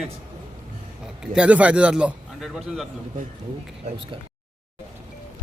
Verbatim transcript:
त्याचो फायदो जातलो हंड्रेड पर्सेंट जातलो. ओके नमस्कार.